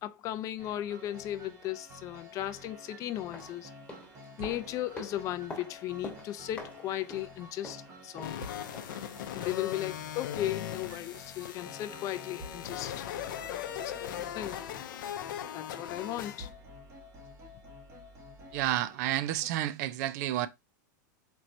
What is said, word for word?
upcoming, or you can say with this uh, drastic city noises, nature is the one which we need to sit quietly and just absorb. They will be like, okay, no worries, you can sit quietly and just, just think. That's what I want. Yeah, I understand exactly what